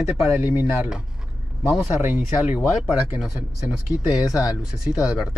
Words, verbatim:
para eliminarlo. Vamos a reiniciarlo igual para que nos, se nos quite esa lucecita de advertencia.